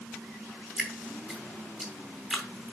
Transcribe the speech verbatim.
(no speech)